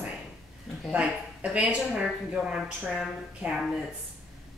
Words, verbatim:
same. Okay. Like Advantage one hundred can go on trim cabinets